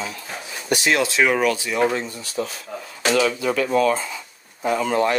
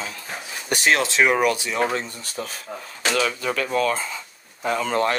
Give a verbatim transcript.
The C L two are rolled to the O-rings and stuff. Oh. And they're, they're a bit more uh, unreliable.